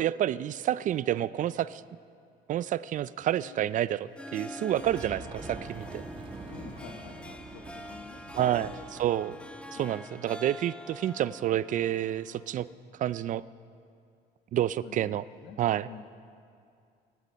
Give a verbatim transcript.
やっぱり一作品見てもこの作品この作品は彼しかいないだろうっていうすぐ分かるじゃないですか、この作品見て。はい、そうそうなんですよ。だからデイビッド・フィンチャーもそれ系そっちの感じの同色系の、はい。